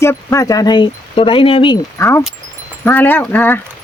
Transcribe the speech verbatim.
เจี๊ยบพระอาจารย์ให้ตัวใดเนี่ยวิ่งเอามาแล้วนะคะ